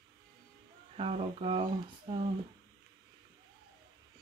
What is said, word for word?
how it'll go. So